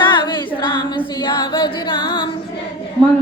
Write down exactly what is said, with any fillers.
Vishram Siya वज्राम।